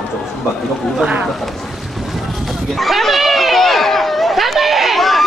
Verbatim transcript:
Coba, tiga puluh kan.